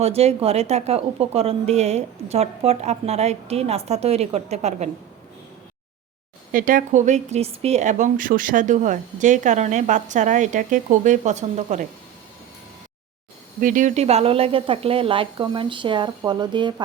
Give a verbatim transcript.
সহজে ঘরে থাকা উপকরণ দিয়ে ঝটপট আপনারা একটি নাস্তা তৈরি করতে পারবেন। এটা খুবই ক্রিস্পি এবং সুস্বাদু হয়, যেই কারণে বাচ্চারা এটাকে খুবই পছন্দ করে। ভিডিওটি ভালো লেগে থাকলে লাইক, কমেন্ট, শেয়ার, ফলো দিয়ে